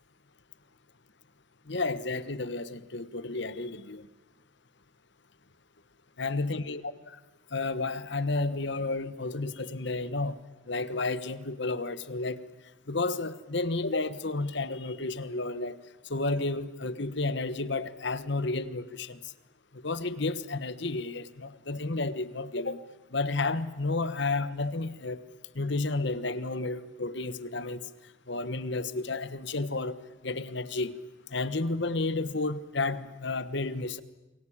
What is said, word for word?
Yeah, exactly the way I said to totally agree with you. And the thing is, uh, why, and uh, we are all also discussing the, you know, like why gym people avoid so like because uh, they need like so much kind of nutrition and all like sugar give uh, quickly energy but has no real nutrition because it gives energy. It's not the thing that it's not giving, but have no uh, nothing uh, nutritional like, like no mi- proteins, vitamins, or minerals which are essential for getting energy. And gym people need food that uh, build muscle